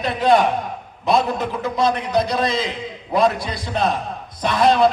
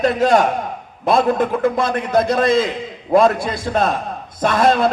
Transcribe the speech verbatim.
బాగుంటే కుటుంబానికి దగ్గరై వారు చేసిన సహాయం